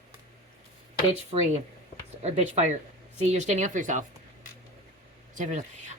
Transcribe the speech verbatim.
Bitch free. Or bitch fire. See, you're standing up for yourself.